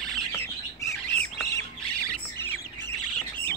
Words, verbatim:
(no speech)